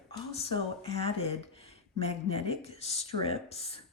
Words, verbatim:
also added magnetic strips